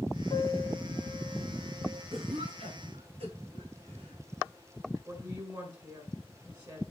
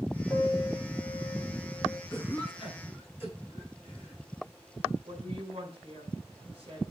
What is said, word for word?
What do you want here? He said.